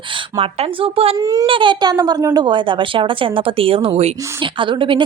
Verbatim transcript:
Mutton soup തന്നെ കയറ്റാമെന്ന് പറഞ്ഞുകൊണ്ട് പോയതാണ്. പക്ഷെ അവിടെ ചെന്നപ്പോൾ തീർന്നു പോയി. അതുകൊണ്ട് പിന്നെ